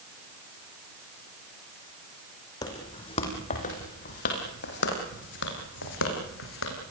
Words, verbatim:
(no speech)